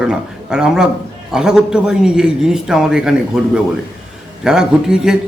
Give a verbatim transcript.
না, কারণ আমরা আশা করতে পারিনি যে এই জিনিসটা আমাদের এখানে ঘটবে বলে। যারা ঘটিয়েছে